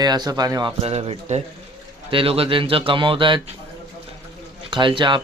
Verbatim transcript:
असं पाणी वापरायला भेटतंय. ते लोक त्यांचं कमवतात, खालच्या